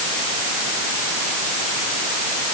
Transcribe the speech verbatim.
(no speech)